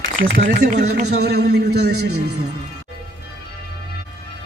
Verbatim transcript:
Si os parece, guardamos ahora un minuto de silencio.